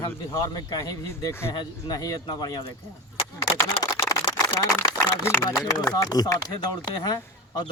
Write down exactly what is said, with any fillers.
हम बिहार में कहीं भी देखे हैं नहीं, इतना बढ़िया देखे हैं। इतना सभी बच्चों के साथ साथे दौड़ते हैं।